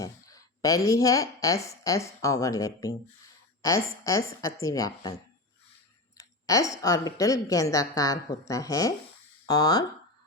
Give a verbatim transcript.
है। पहली है S S overlapping. S S अतिव्यापन। S orbital गेंदाकार होता है और